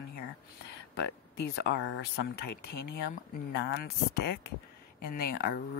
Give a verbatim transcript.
here, but these are some titanium non-stick, and they are